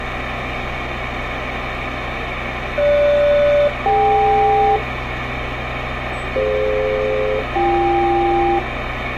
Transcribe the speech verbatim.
(no speech)